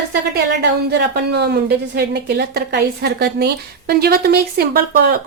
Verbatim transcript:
सकट याला डाऊन जर आपण मुंड्याच्या साईडने केलं तर काहीच हरकत नाही. पण जेव्हा तुम्ही एक सिंपल